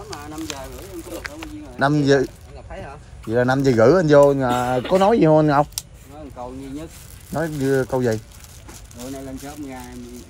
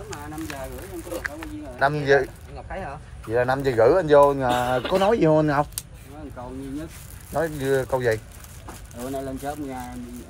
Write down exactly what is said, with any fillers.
Mà năm giờ rưỡi em có mặt ở Viên rồi. năm giờ. Ngọc thấy hả? Vậy là năm giờ rưỡi anh vô có nói gì không anh Ngọc? Nói câu duy nhất. Nói câu gì? Bữa nay lên chớp nha